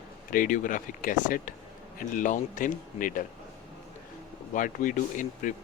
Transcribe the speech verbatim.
radiographic cassette and long thin needle. What we do in pre